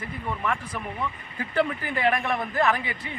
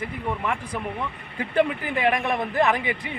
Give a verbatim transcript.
செஞ்சு இங்கே ஒரு மாற்று சமூகம் திட்டமிட்டு இந்த இடங்களை வந்து அரங்கேற்றி